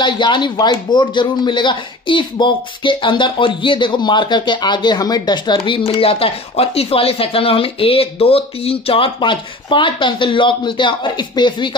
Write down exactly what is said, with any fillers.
सकता है, यानी व्हाइट बोर्ड जरूर मिलेगा इस बॉक्स के अंदर। और ये देखो मार्कर के आगे हमें डस्टर भी मिल जाता है। और इस वाले सेक्शन में हमें एक दो तीन चार पांच पांच पेंसिल लॉक मिलते हैं और स्पेस भी